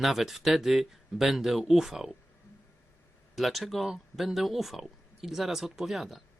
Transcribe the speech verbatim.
Nawet wtedy będę ufał. Dlaczego będę ufał? I zaraz odpowiada.